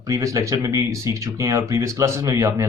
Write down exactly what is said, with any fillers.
previous lecture में भी सीख चुके हैं और प्रीवियस क्लासेस में भी आपने